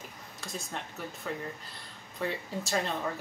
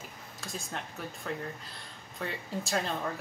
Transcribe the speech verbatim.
because it's not good for your for your internal organs.